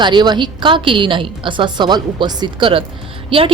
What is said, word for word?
कार्यवाही का केली नाही असा सवाल उपस्थित करत या